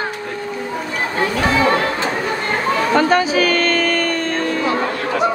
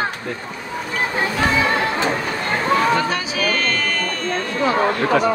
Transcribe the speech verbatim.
네. 원장씨.